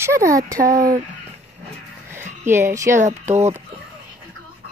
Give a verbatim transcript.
Shut up, Toad. Yeah, shut up, Toad.